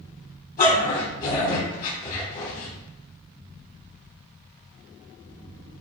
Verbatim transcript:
(no speech)